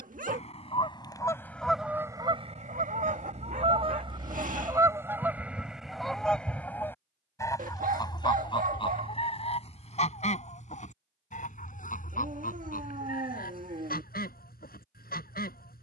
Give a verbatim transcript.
(no speech)